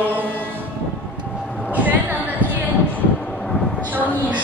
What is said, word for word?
全能的天，求你。